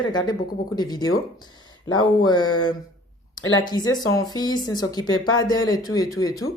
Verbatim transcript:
regardé beaucoup, beaucoup de vidéos, là où euh, elle accusait son fils, il ne s'occupait pas d'elle et tout, et tout, et tout.